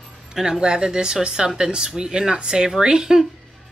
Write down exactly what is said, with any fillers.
And I'm glad that this was something sweet and not savory.